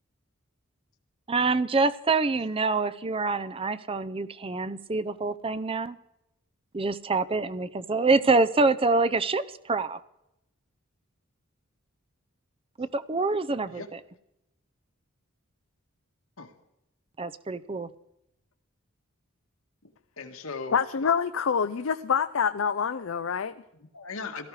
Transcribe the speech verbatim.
Um, just so you know, if you are on an iPhone, you can see the whole thing now. You just tap it and we can, so it's a, so it's a, like a ship's prow with the oars and everything. Yep. Oh. That's pretty cool. And so that's really cool. You just bought that not long ago, right? Yeah. I